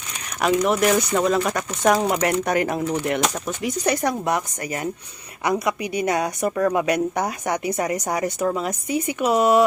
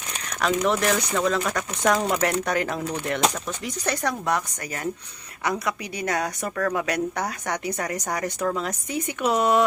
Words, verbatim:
ang noodles na walang katapusang mabenta rin ang noodles. Tapos dito sa isang box, ayan, ang kape din na super mabenta sa ating sari-sari store, mga sisi ko.